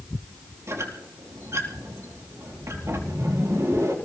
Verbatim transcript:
(no speech)